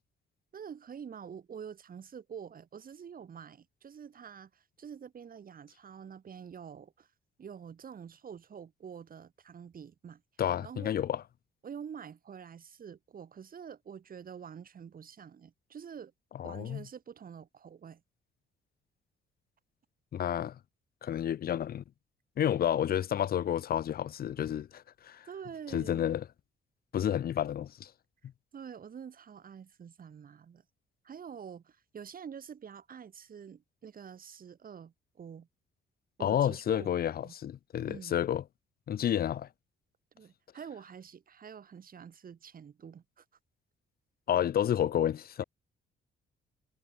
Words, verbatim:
那个可以吗？我我有尝试过、欸，我其实有买，就是它就是这边的亚超那边有有这种臭臭锅的汤底买，对啊，然后我应该有吧？我有买回来试过，可是我觉得完全不像哎、欸就是完哦，全是不同的口味。那可能也比较难，因为我不知道，我觉得三八臭豆锅超级好吃，就是就是真对，的不是很一般的东西。对，我真的超爱吃三妈的。还有有些人就是比较爱吃那个十二锅，我有哦，记十二锅错的话，也好吃，对对，十二嗯，锅，嗯，记忆力很好哎。对。还有我还喜，还有很喜欢吃前都，哦，也都是火锅味。